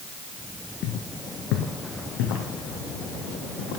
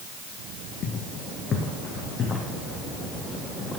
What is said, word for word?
(no speech)